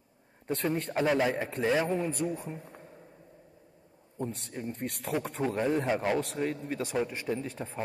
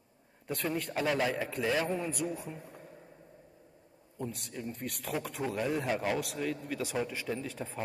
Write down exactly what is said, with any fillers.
dass wir nicht allerlei Erklärungen suchen, uns irgendwie strukturell herausreden, wie das heute ständig der Fall